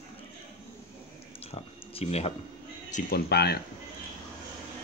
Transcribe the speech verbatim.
ครับชิมเลยครับชิมปนปลาเนี่ย